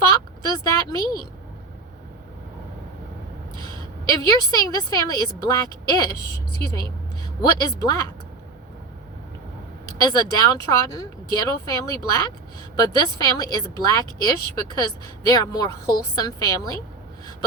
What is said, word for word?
fuck does that mean? If you're saying this family is black-ish, excuse me, what is black? Is a downtrodden ghetto family black? But this family is black-ish because they're a more wholesome family?